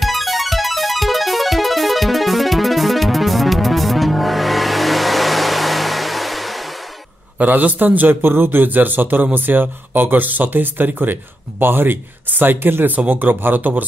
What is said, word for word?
राजस्थान जयपुर दुई हजार सतर मसीहा अगस्ट सतैश तारिख में बाहरी साइकेल रे समग्र भारत वर्ष